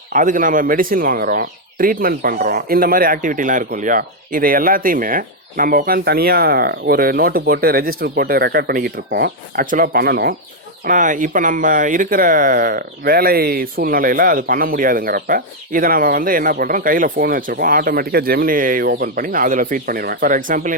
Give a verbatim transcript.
அதுக்கு நம்ம மெடிசின் வாங்குகிறோம், ட்ரீட்மெண்ட் பண்ணுறோம், இந்த மாதிரி ஆக்டிவிட்டிலாம் இருக்கும் இல்லையா, இதை எல்லாத்தையுமே நம்ம உட்காந்து தனியாக ஒரு நோட்டு போட்டு ரெஜிஸ்டர் போட்டு ரெக்கார்ட் பண்ணிக்கிட்டு இருப்போம். ஆக்சுவலாக பண்ணணும். ஆனால் இப்போ நம்ம இருக்கிற வேலை சூழ்நிலையில் அது பண்ண முடியாதுங்கிறப்ப இதை நம்ம வந்து என்ன பண்ணுறோம், கையில் ஃபோன் வச்சுருப்போம், ஆட்டோமேட்டிக்காக ஜெமினி ஓப்பன் பண்ணி நான் அதில் ஃபீட் பண்ணிடுவேன். For example